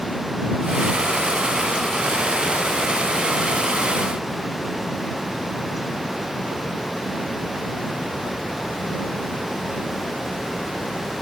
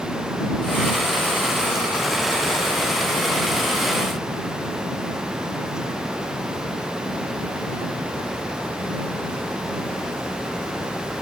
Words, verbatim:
(no speech)